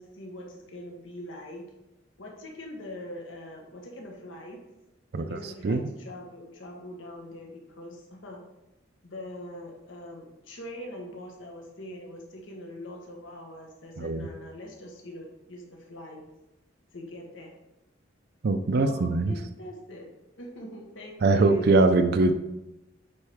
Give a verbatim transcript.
see what it's gonna be like. We're taking the uh, we're taking the flights. Oh, We're that's trying to good. travel travel down there because the um, train and bus that was staying was taking a lot of hours. I said, no, Oh, no, let's just you know use the flights to get there. oh, that's So nice. yes, that's it. Thank I hope you. you have a good